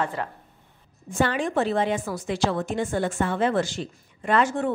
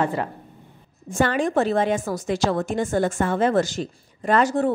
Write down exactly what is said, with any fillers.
साजरा. जाणीव परिवार या संस्थेच्या वतीनं सलग सहाव्या वर्षी राजगुरू